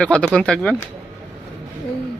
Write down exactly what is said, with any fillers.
কতক্ষণ থাকবেন?